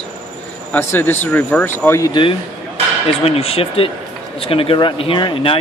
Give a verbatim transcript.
I said this is reverse. All you do is when you shift it, it's going to go right in here, and now